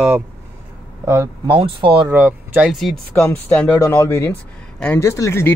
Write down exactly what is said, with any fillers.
uh, uh, mounts for uh, child seats comes standard on all variants. And just a little detail